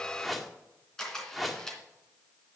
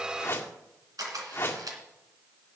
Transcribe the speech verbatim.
(no speech)